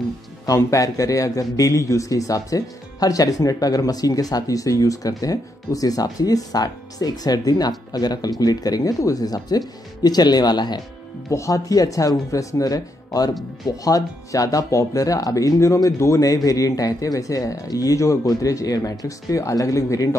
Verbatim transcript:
Compare करें अगर daily use के हिसाब से, हर चालीस मिनट पर अगर मशीन के साथ इसे यूज़ करते हैं उस हिसाब से ये साठ से इकसठ दिन आप अगर कैलकुलेट करेंगे तो उस हिसाब से ये चलने वाला है। बहुत ही अच्छा रूम फ्रेशनर है और बहुत ज़्यादा पॉपुलर है। अब इन दिनों में दो नए वेरिएंट आए थे। वैसे ये जो गोदरेज एयर मैट्रिक्स के अलग अलग वेरिएंट